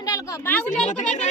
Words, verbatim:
బాగుండాలి